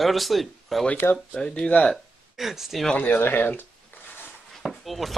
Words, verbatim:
I go to sleep. When I wake up, I do that. Steve, on the other hand,